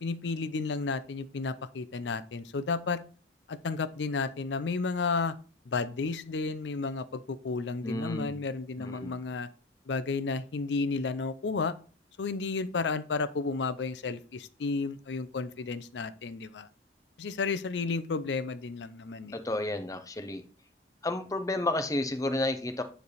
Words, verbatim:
pinipili din lang natin yung pinapakita natin. So, dapat at tanggap din natin na may mga bad days din, may mga pagkukulang din naman, Hmm, meron din namang mm. mga bagay na hindi nila nakukuha. So, hindi yun paraan para po bumaba yung self-esteem o yung confidence natin, 'di ba? Kasi sari-sariling problema din lang naman, eh. Totoo 'yan actually. Ang problema kasi siguro nakikita